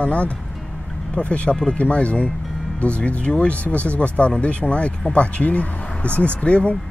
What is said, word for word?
Nada, para fechar por aqui mais um dos vídeos de hoje. Se vocês gostaram, deixem um like, compartilhem e se inscrevam.